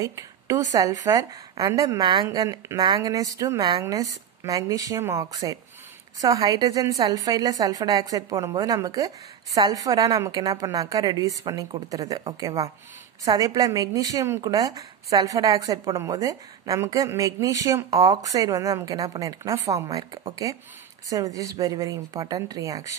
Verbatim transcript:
to sulfur and mangan manganese to manganese magnesium oxide. So hydrogen sulfide la sulfur dioxide போடும்போது நமக்கு சல்ஃபரா நமக்கு என்ன பண்ணாக்க ரெடியூஸ் பண்ணி கொடுத்துருது. ஓகேவா? ஸோ அதே போல் மெக்னீஷியம் கூட சல்ஃபர் டை ஆக்சைடு போடும்போது நமக்கு மெக்னீஷியம் ஆக்சைடு வந்து நமக்கு என்ன பண்ணியிருக்குன்னா ஃபார்ம் ஆயிருக்கு. Okay, so which is very very important reaction.